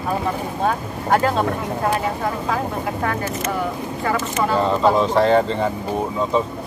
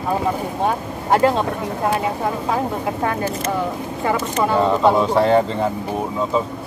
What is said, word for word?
almarhumah, ada nggak perbincangan yang paling berkesan dan uh, secara personal? Ya, kalau saya dengan Bu Noto